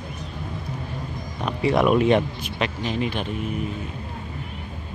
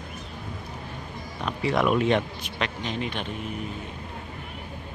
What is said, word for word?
Tapi kalau lihat speknya ini dari